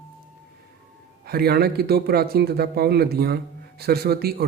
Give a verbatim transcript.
हरियाणा की दो प्राचीन तथा पावन नदियाँ सरस्वती और